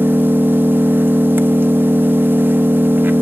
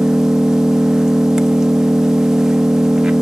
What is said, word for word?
(no speech)